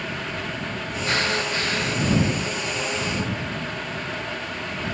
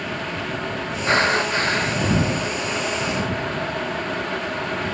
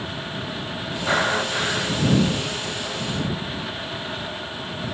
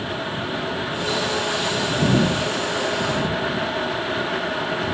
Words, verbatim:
(no speech)